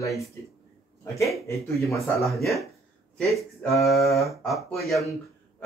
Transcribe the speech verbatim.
lain sikit. Okey, itu je masalahnya. Okey, uh, apa yang